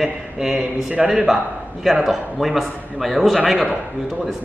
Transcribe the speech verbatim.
えー、見せられればいいかなと思います。まあ、やろうじゃないかというところですね。